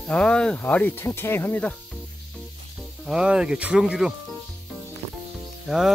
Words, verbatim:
아, 알이 탱탱합니다. 아, 이게 주렁주렁. 아.